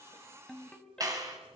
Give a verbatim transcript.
(no speech)